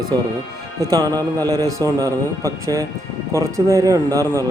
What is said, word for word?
രസമായിരുന്നു. ഇത് കാണാനും നല്ല രസമുണ്ടായിരുന്നു. പക്ഷേ കുറച്ച് നേരം ഉണ്ടായിരുന്നുള്ളൂ.